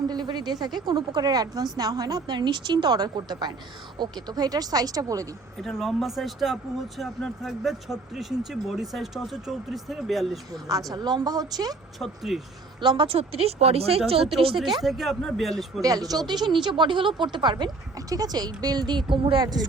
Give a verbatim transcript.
Delivery দিয়ে থাকে, কোনো প্রকারের অ্যাডভান্স নেওয়া হয় না, আপনারা নিশ্চিন্তে অর্ডার করতে পারেন। ওকে, তো ভাই এটার সাইজটা বলে দিই। এটা লম্বা সাইজটা আপু হচ্ছে আপনার থাকবে ছত্রিশ ইঞ্চি, বডি সাইজটা হচ্ছে চৌত্রিশ থেকে বিয়াল্লিশ পর্যন্ত। আচ্ছা, লম্বা হচ্ছে ছত্রিশ, লম্বা ছত্রিশ, বডি সাইজ চৌত্রিশ থেকে থেকে আপনার বিয়াল্লিশ পর্যন্ত। চৌত্রিশ এর নিচে বডি হলেও পড়তে পারবেন, ঠিক আছে? এই বেল দিয়ে কোমরে অ্যাডজাস্ট